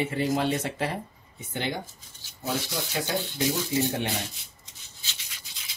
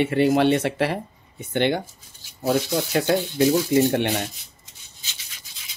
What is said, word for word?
एक रेग माल ले सकता है इस तरह का, और उसको अच्छे से बिल्कुल क्लीन कर लेना है।